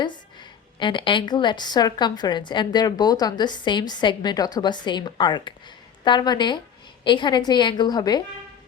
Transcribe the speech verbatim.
an angle at circumference and they're both on the same segment অথবা same arc তার মানে এখানে যে অ্যাঙ্গেল হবে